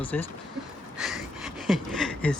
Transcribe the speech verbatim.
His